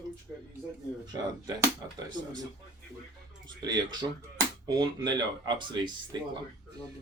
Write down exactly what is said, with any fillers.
Šādi te attaisās uz priekšu un neļauj apsvīst stiklam.